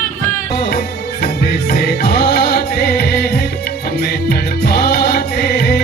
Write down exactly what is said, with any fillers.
सुबह से आते हैं हमें तड़पाते